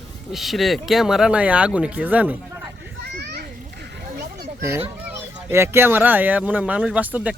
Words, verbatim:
ইসরে camera নাই আগুনে কে জানে হ্যাঁ ক্যামেরা মনে মানুষ বাস্তব দেখ